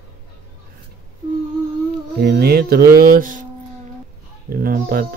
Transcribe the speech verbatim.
ini terus lima empat